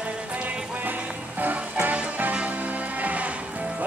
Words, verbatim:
(no speech)